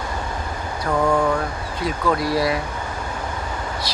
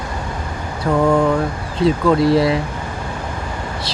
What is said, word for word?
저 길거리에